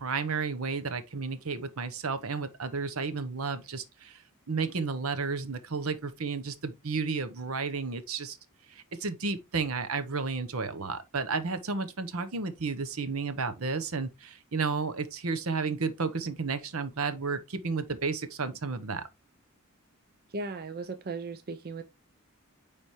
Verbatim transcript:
primary way that I communicate with myself and with others. I even love just making the letters and the calligraphy and just the beauty of writing. It's just, it's a deep thing. I, I really enjoy a lot. But I've had so much fun talking with you this evening about this. And, you know, it's here's to having good focus and connection. I'm glad we're keeping with the basics on some of that. Yeah, it was a pleasure speaking with